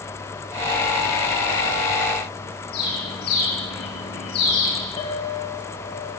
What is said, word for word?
(no speech)